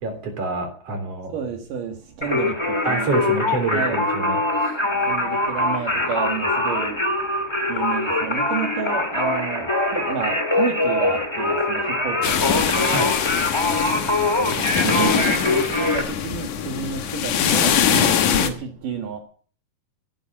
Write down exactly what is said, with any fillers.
やってた、あの、そうです、そうです。ケンドリックっていう。あ、そうですね、ケンドリックですよね。ケンドリック・ラマーとかもすごい有名ですね。もともと、あの、まあ、背景があってですね、ヒップホップ。っていうの